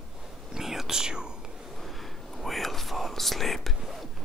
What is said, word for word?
minutes you will fall asleep.